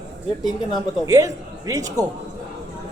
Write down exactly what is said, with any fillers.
ये टीम के नाम बताओ। ये रीच को